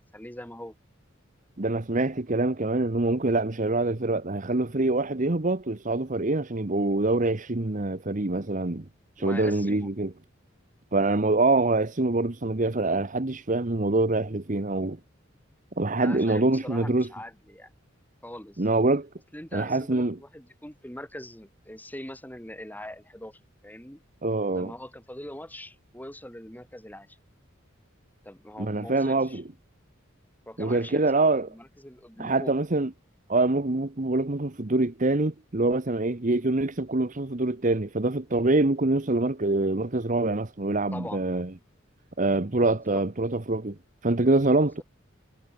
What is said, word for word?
خليه زي ما هو. ده انا سمعت كلام كمان انهم ممكن لا مش هيعملوا عدد الفرق، هيخلوا فريق واحد يهبط ويصعدوا فريقين عشان يبقوا دوري عشرين فريق مثلا، شبه الدوري الانجليزي وهيقسموا. كده. فانا الموضوع اه هو هيقسموا برضه السنه الجايه فرق، محدش فاهم الموضوع رايح لفين، او او حد انا شايف الموضوع مش بصراحه مش مدروس. عادل يعني ان خالص. هو بقولك، اصل انت انا اصل حاسس فرض ان واحد يكون في المركز سي مثلا الع- ال حداشر، فاهمني؟ طب ما اه هو كان فاضل له ماتش ويوصل للمركز العاشر. طب ما هو ما انا ما فاهم اه. وصلش. هو كمان وغير مش كده هيوصل، لا، المراكز اللي حتى قدامه. مثلا اه ممكن ممكن بقولك ممكن في الدور التاني اللي هو مثلا ايه يكون يكسب كل ماتشات في الدور التاني، فده في الطبيعي ممكن يوصل لمركز مركز رابع مثلا ويلعب طبعا. آه، آه، بطولات آه، بطولات افريقيا، فانت كده ظلمته.